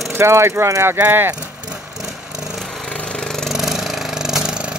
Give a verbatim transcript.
Sound like running out of gas.